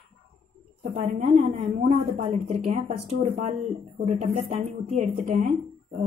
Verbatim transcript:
இப்போ பாருங்கள், நான் மூணாவது பால் எடுத்திருக்கேன். ஃபஸ்ட்டு ஒரு பால் ஒரு டம்ளர் தண்ணி ஊற்றி எடுத்துட்டேன்.